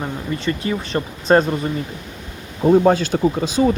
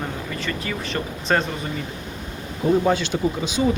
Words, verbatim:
відчуттів, щоб це зрозуміти. Коли бачиш таку красу,